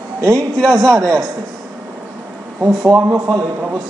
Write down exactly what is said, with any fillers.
entre as arestas, conforme eu falei para vocês.